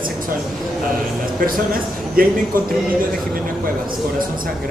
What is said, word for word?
sexual a las personas, y ahí me encontré un video de Jimena Cuevas, Corazón Sangrante.